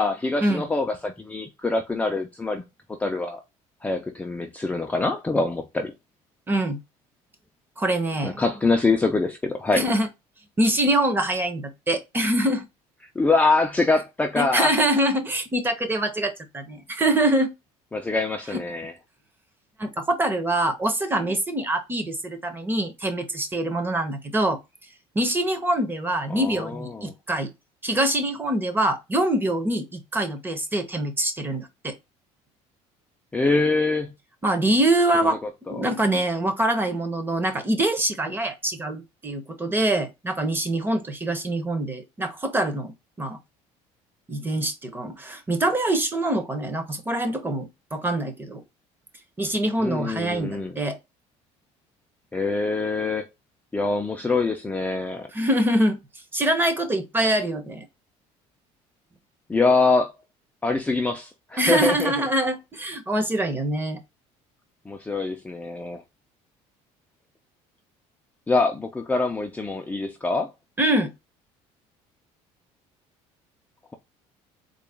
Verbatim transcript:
あ、東の方が先に暗くなる、つまりホタルは早く点滅するのかなとか思ったり。うん。これね、勝手な推測ですけど、はい。西日本が早いんだって。うわー、違ったか。二択で間違っちゃったね。間違えましたね。なんかホタルはオスがメスにアピールするために点滅しているものなんだけど、西日本ではにびょうにいっかい、東日本ではよんびょうにいっかいのペースで点滅してるんだって。へえ。まあ理由はわ、なんかね、わからないものの、なんか遺伝子がやや違うっていうことで、なんか西日本と東日本で、なんかホタルの、まあ、遺伝子っていうか、見た目は一緒なのかね、なんかそこら辺とかもわかんないけど、西日本の方が早いんだって。へえ。いや、面白いですね。知らないこといっぱいあるよね。いやー、ありすぎます。面白いよね。面白いですね。じゃあ、僕からも一問いいですか？うん。